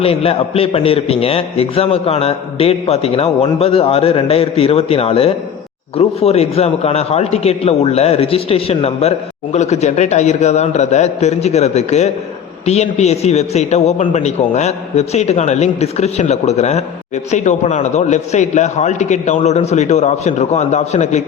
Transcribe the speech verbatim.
ஆன்லைன்ல அப்ளை பண்ணியிருப்பீங்க. எக்ஸாமுக்கான டேட் பார்த்தீங்கன்னா ஒன்பது ஆறு ரெண்டாயிரத்தி இருபத்தி நாலு. குரூப் ஃபோர் எக்ஸாமுக்கான ஹால் டிக்கெட்டில் உள்ள ரிஜிஸ்ட்ரேஷன் நம்பர் உங்களுக்கு ஜென்ரேட் ஆகியிருக்கிறதான்றதை தெரிஞ்சுக்கிறதுக்கு டிஎன்பிஎஸ்சி வெப்சைட்டை ஓப்பன் பண்ணிக்கோங்க. வெப்சைட்டுக்கான லிங்க் டிஸ்கிரிப்ஷனில் கொடுக்குறேன். வெப்சைட் ஓப்பன் ஆனதும் லெஃப்ட் சைடில் ஹால் டிக்கெட் டவுன்லோடுன்னு சொல்லிட்டு ஒரு ஆப்ஷன் இருக்கும். அந்த ஆப்ஷனை கிளிக்